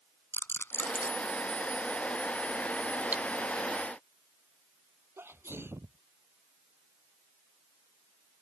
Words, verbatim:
(no speech)